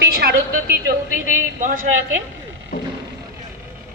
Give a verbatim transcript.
শারদ্বতী Chowdhury মহাশয়াকে